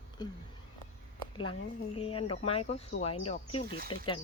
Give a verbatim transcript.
หลังโรงเรียนดอกไม้ก็สวยดอกทิวลิปเลยจัน